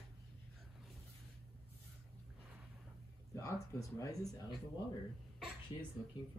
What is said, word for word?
The octopus rises out of the water. She is looking for